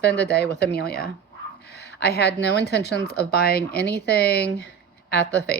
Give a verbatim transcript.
spend a day with Amelia. I had no intentions of buying anything at the fair.